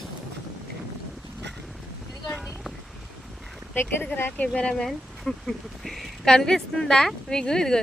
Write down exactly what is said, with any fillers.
దగ్గరికి రా కెమెరామ్యాన్ కనిపిస్తుందా మీకు? ఇదిగో